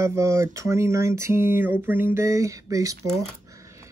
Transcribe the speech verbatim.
have a twenty nineteen opening day baseball.